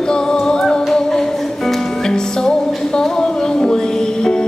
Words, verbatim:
Go and so far away.